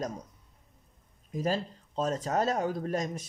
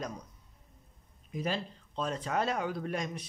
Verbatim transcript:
إذن قال تعالى: أعوذ بالله من